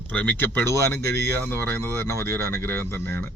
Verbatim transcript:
പ്രേമിക്കപ്പെടുവാനും കഴിയുക എന്ന് പറയുന്നത് തന്നെ വലിയൊരു അനുഗ്രഹം തന്നെയാണ്.